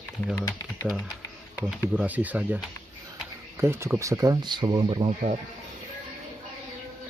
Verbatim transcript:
tinggal kita konfigurasi saja. Oke, cukup sekian, semoga bermanfaat.